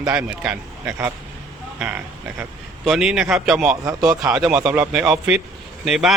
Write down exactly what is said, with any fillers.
ได้เหมือนกันนะครับอ่านะครับตัวนี้นะครับจะเหมาะตัวขาวจะเหมาะสำหรับในออฟฟิศในบ้าน